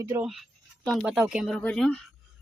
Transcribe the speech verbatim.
મિત્રો તમને બતાવું કેમેરો કર્યો